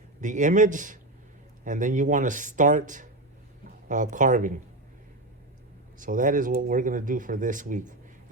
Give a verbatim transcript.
the image, and then you want to start uh, carving. So that is what we're going to do for this week.